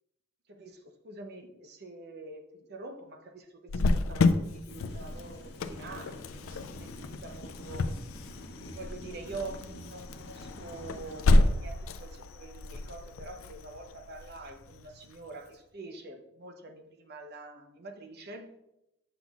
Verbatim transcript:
Capisco, scusami se ti interrompo, ma capisco che si tratta di di un lavoro disciplinato, quindi si necessita molto voglio dire, io non conosco niente di quel settore lì, mi ricordo però che una volta parlai con una signora che fece molti anni prima l'animatrice